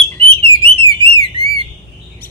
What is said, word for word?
(no speech)